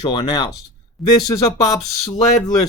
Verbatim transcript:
announced. This is a bobsledless